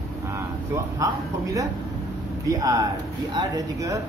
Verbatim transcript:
Ha, so how formula? V R. V R dan juga